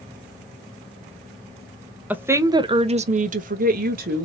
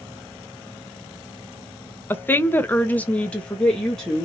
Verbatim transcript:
A thing that urges me to forget YouTube.